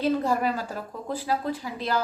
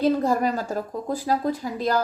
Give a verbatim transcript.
लेकिन घर में मत रखो, कुछ ना कुछ हंडिया